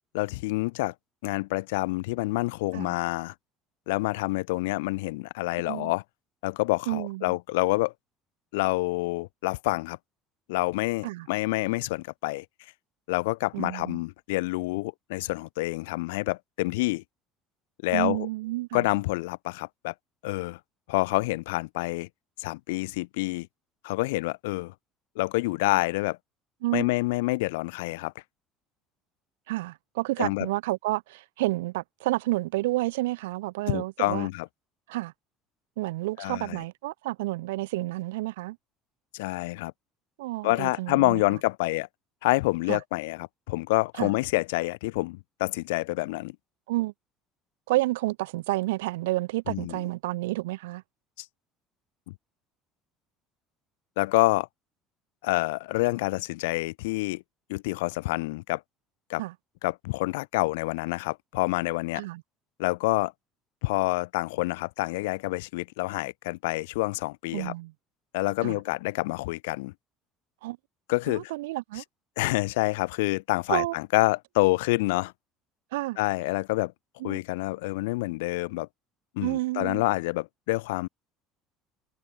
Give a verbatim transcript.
เราทิ้งจากงานประจำที่มันมั่นคงค่ะมาแล้วมาทำในตรงเนี้ยมันเห็นอะไรเหรออืมเราก็บอกเขาอืมเราเราก็แบบเรารับฟังครับเราไม่ไม่ค่ะไม่ไม่สวนกลับไปเราก็กลับอืมาทมำเรียนรู้ในส่วนของตัวเองทำให้แบบเต็มที่อืแล้วมค่ะก็นำผลลัพธ์อะครับแบบเออพอเขาเห็นผ่านไปสามปีสี่ปีเขาก็เห็นว่าเออเราก็อยู่ได้ด้วยแบบอืมไม่ไม่ไม่ไม่เดือดร้อนใครอะครับค่ะก็คือกลายเป็นยังแบบว่าเขาก็เห็นแบบสนับสนุนไปด้วยใช่ไหมคะแบบเออถูกต้องรู้สึกว่าครับ ค่ะเหมือนลูกใชชอบแบบไหน่ก็สนับสนุนไปในสิ่งนั้นใช่ไหมคะใช่ครับโอ้เพราะว่าดีจังเลถ้าถ้ามองย้อนกลับยค่ะไปอะถ้าให้ผมเลืค่ะอกใหม่อะครับผมก็คงไม่ค่ะเสียใจอะที่ผมตัดสินใจไปแบบนั้นอืมก็ยังคงตัดสินใจในแผนเดิมที่ตัดสินใจอืมเหมือนตอนนี้ถูกไหมคะแล้วก็เอ่อเรื่องการตัดสินใจที่ยุติความสัมพันธ์กับกับค่ะกับคนรักเก่าในวันนั้นน่ะครับพอมาในวันเนี้ยค่ะเราก็พอต่างคนน่ะครับต่างแยกย้ายกันไปชีวิตเราหายกันไปช่วงสองปีอืมอะครับแล้วเราก็มีค่ะโอกาสได้กลับมาคุยกัน อ๋อก็คือ อ๋อตอนนี้เหรอคะ ชใช่ครับคือต่างเอฝ่ายต่างอก็โตขึ้นเนาะค่ะใช่แล้วก็แบบคุยกันว่าเออมันไม่เหมือนเดิมแบบอือืมตอนนั้นเราอาจมจะแบบด้วยความ